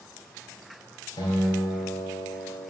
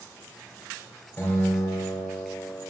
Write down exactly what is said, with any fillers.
(no speech)